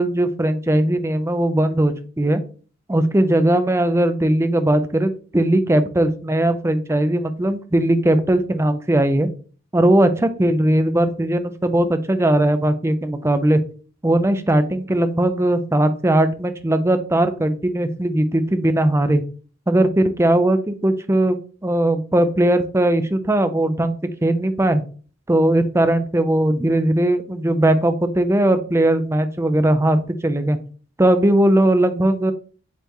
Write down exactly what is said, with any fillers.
जो franchise name है वो बंद हो चुकी है। उसकी जगह में अगर दिल्ली का बात करें, दिल्ली कैपिटल्स नया फ्रेंचाइजी मतलब दिल्ली कैपिटल्स के नाम से आई है। और वो अच्छा खेल रही है, इस बार सीजन उसका बहुत अच्छा जा रहा है बाकी के मुकाबले। वो ना स्टार्टिंग के लगभग सात से आठ मैच लगातार कंटिन्यूअसली जीती थी बिना हारे। अगर फिर क्या हुआ कि कुछ प्लेयर्स का इशू था, वो ढंग से खेल नहीं पाए, तो इस कारण से वो धीरे धीरे जो बैकअप होते गए और प्लेयर्स मैच वगैरह हारते चले गए। तो अभी वो लोग लगभग